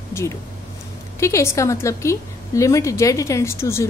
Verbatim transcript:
Zero. ठीक है, इसका मतलब कि limit Z tends to zero